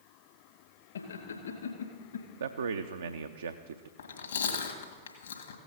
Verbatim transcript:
Separated from any objective